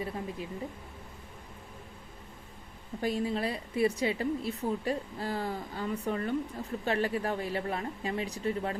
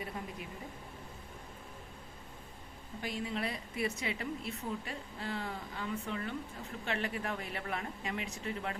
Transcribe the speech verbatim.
ഇത് കംപ്ലീറ്റ് ചെയ്തിട്ടുണ്ട്. അപ്പോൾ ഈ നിങ്ങൾ തീർച്ചയായിട്ടും ഈ ഫൂട്ട് ആമസോണിലും ഫ്ലിപ്കാർട്ടിലൊക്കെ ഇത് അവൈലബിൾ ആണ്. ഞാൻ മേടിച്ചിട്ട് ഒരുപാട്